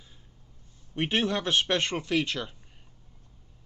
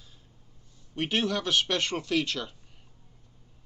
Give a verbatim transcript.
We do have a special feature.